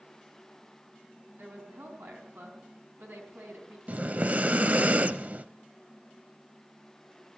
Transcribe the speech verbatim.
There was the Hellfire Club, where they played at weekend.